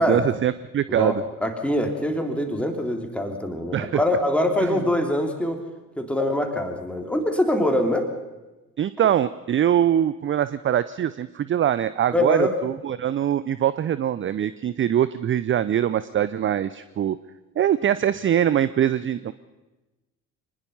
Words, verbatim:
Dessa assim é complicado. Aqui, aqui eu já mudei duzentas vezes de casa também, né? Agora, agora faz uns dois anos que eu, que eu tô na mesma casa. Mas onde é que você tá morando, né? Então, eu, como eu nasci em Paraty, eu sempre fui de lá, né? Agora uhum. eu tô morando em Volta Redonda, é meio que interior aqui do Rio de Janeiro, uma cidade mais, tipo... É, tem a C S N, uma empresa de...